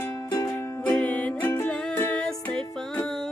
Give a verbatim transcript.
(no speech)